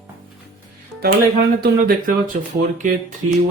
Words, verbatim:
তাহলে এখানে তোমরা দেখতে পাচ্ছ ফোর কে থ্রি